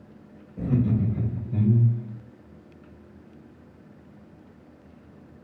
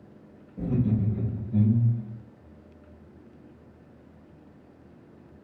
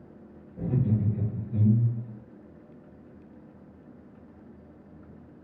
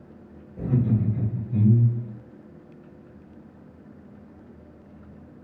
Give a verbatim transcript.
(no speech)